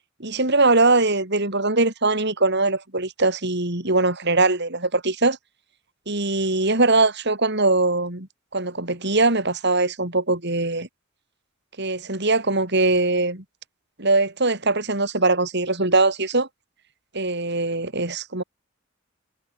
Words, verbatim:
Y siempre me hablaba de, de lo importante del estado anímico, ¿no? De los futbolistas y, y bueno, en general de los deportistas. Y es verdad, yo cuando, cuando competía me pasaba eso un poco que, que sentía como que lo de esto de estar presionándose para conseguir resultados y eso eh, es como